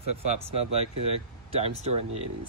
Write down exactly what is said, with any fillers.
Flip-flops smelled like a dime store in the eighties.